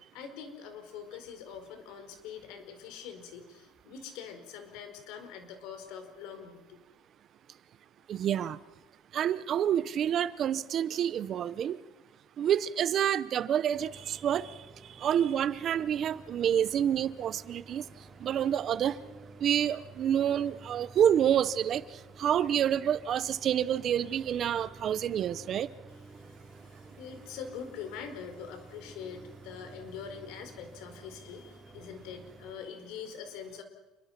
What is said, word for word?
I think our focus is often on speed and efficiency, which can sometimes come at the cost of longevity. Yeah, and our material are constantly evolving, which is a double-edged sword. On one hand, we have amazing new possibilities, but on the other, we know uh, who knows like how durable or sustainable they will be in a thousand years, right? It's a good reminder to appreciate the enduring aspects of history, isn't it? Uh, it gives a sense of